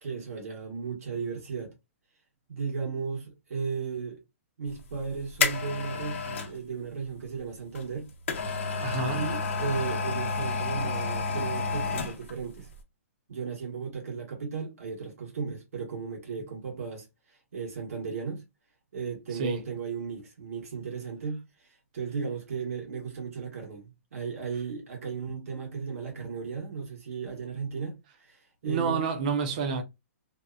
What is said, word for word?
que eso haya mucha diversidad. Digamos, eh, mis padres son de una, regi- de una región que se llama Santander y Ajá. eh, ellos son como más de costumbres diferentes. Yo nací en Bogotá, que es la capital, hay otras costumbres, pero como me crié con papás eh, santanderianos, eh, tengo, Sí. tengo ahí un mix, mix interesante. Entonces, digamos que me, me gusta mucho la carne. Hay, hay, acá hay un tema que se llama la carne oreada, no sé si allá en Argentina. No, eh, no, no me suena.